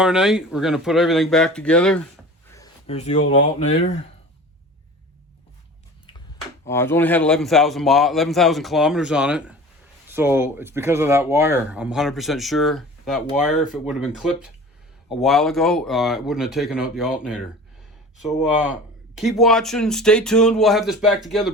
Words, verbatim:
Tomorrow night, we're going to put everything back together. Here's the old alternator. Uh, it's only had eleven thousand kilometers on it. So it's because of that wire. I'm one hundred percent sure that wire, if it would have been clipped a while ago, uh, it wouldn't have taken out the alternator. So uh, keep watching, stay tuned. We'll have this back together